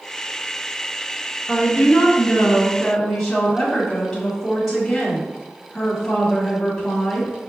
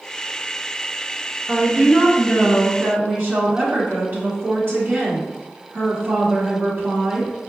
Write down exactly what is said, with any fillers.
I do not know that we shall ever go to the forts again, her father had replied.